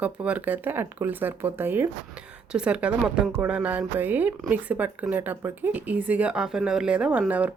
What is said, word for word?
Cup వరకు అయితే అటుకులు సరిపోతాయి. చూసారు కదా మొత్తం కూడా నానిపోయి మిక్సీ పట్టుకునేటప్పటికి ఈజీగా హాఫ్ అన్ అవర్ లేదా వన్ అవర్